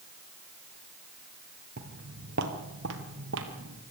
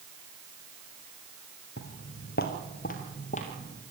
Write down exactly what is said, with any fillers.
(no speech)